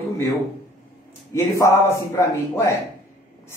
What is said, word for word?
meu. E ele falava assim para mim, ué,